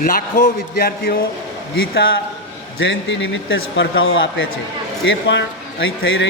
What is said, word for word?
લાખો વિદ્યાર્થીઓ ગીતા જયંતિ નિમિત્તે સ્પર્ધાઓ આપે છે, એ પણ અહીં થઈ રહી